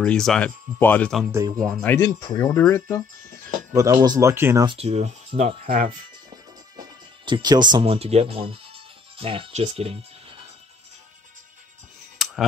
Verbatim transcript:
I bought it on day one. I didn't pre-order it though, but I was lucky enough to not have to kill someone to get one. Nah, just kidding.